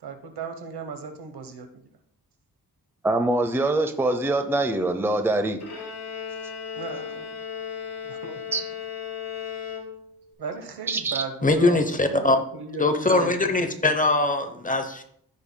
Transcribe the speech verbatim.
در کل دمتون گرم، ازتون بازی یاد میگیرم. مازیار داشت بازی یاد نگیره لادری. نه ولی خیلی بد. میدونید چرا دکتر، میدونید چرا از